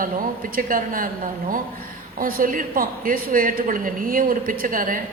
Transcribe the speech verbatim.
இருந்தாலும் பிச்சைக்காரனாக இருந்தாலும் அவன் சொல்லியிருப்பான், இயேசுவை ஏற்றுக்கொள்ளுங்க, நீயே ஒரு பிச்சைக்காரன்,